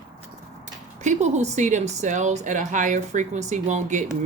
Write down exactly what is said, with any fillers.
People who see themselves at a higher frequency won't get